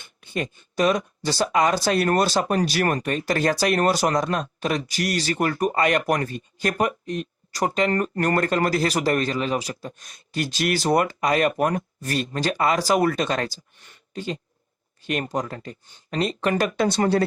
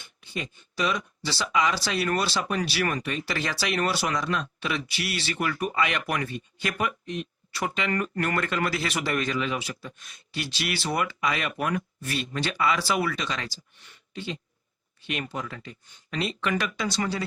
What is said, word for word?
ठीक आहे. तर जसं आरचा इनव्हर्स आपण जी म्हणतोय तर ह्याचा इनव्हर्स होणार ना, तर जी is equal to I upon V. हे पण छोट्या न्यूमेरिकल मध्ये हे सुद्धा विचारलं जाऊ शकतं की जी is what I upon V, म्हणजे आरचा उलट करायचं. ठीक आहे, हे इम्पॉर्टंट आहे. आणि कंडक्टन्स म्हणजे